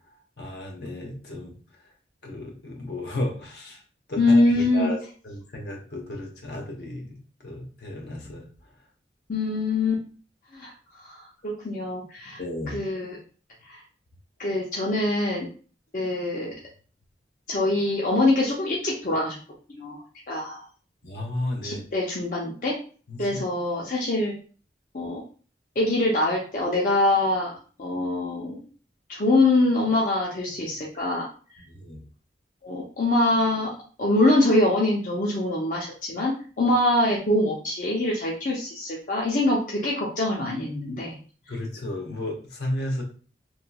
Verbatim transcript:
아 네. 좀 그 뭐 또 하나님인가 음. 싶은 생각도 들었죠. 아들이 또 태어나서. 음. 그렇군요. 네. 그 그 저는 그 저희 어머니께서 쪼끔 일찍 돌아가셨거든요. 제가 아 네. 십 대 중반 때. 음. 그래서 사실 어 아기를 낳을 때 '어 내가 어 좋은 엄마가 될 수 있을까?' 네. 어 엄마 어 물론 저희 어머니는 너무 좋은 엄마셨지만 '엄마의 도움 없이 아기를 잘 키울 수 있을까?' 이 생각 되게 걱정을 많이 했는데 그렇죠. 뭐 살면서